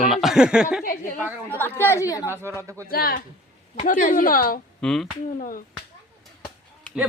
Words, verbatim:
হুম